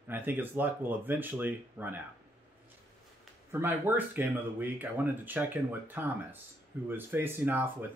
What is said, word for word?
and I think his luck will eventually run out. For my worst game of the week, I wanted to check in with Thomas, who was facing off with